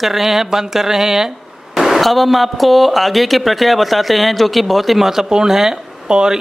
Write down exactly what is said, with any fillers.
कर रहे हैं, बंद कर रहे हैं। अब हम आपको आगे की प्रक्रिया बताते हैं जो कि बहुत ही महत्वपूर्ण है और